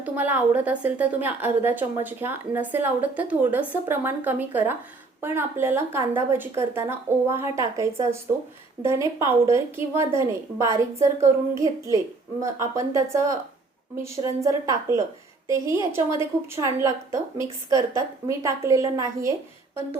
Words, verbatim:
तुम्हाला आवडत असेल तर तुम्ही अर्धा चम्मच घ्या, नसेल आवडत तर थोडंसं प्रमाण कमी करा. पण आपल्याला कांदा भजी करताना ओवा हा टाकायचा असतो. धने पावडर किंवा धने बारीक जर करून घेतले, मग आपण त्याचं मिश्रण जर टाकलं तेही याच्यामध्ये खूप छान लागतं. मिक्स करतात, मी टाकलेलं नाहीये पण